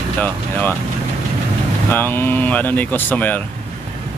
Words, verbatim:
Ito, ginawa. Ang ano ni customer,